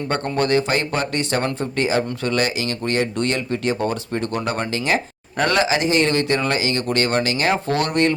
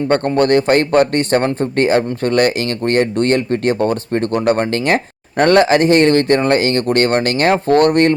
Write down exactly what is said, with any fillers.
பார்க்கும்போது five party seven fifty அப்படின்னு சொல்ல இயங்கக்கூடிய டூயல் பிடிஓ பவர் ஸ்பீடு கொண்ட வண்டிங்க. நல்ல அதிக இழுவை திறனில் இயங்கக்கூடிய வண்டிங்க. Four wheel